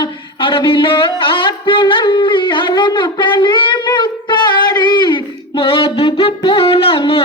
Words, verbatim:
అడవిలో ఆకులన్నీ అలుముకొని ముత్తాడి మోదుగు పూల